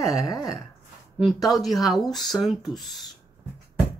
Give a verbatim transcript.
É, um tal de Raul Santos.